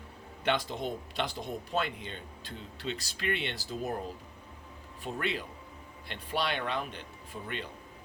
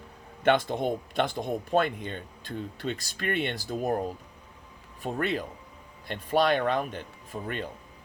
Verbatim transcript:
That's the whole that's the whole point here, to to experience the world for real and fly around it for real.